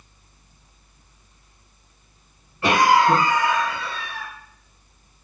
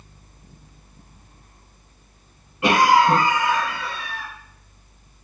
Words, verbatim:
(no speech)